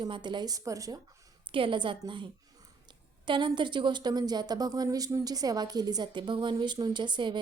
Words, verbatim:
मातेलाही स्पर्श केला जात नाही. त्यानंतरची गोष्ट म्हणजे आता भगवान विष्णूंची सेवा केली जाते. भगवान विष्णूंच्या सेवे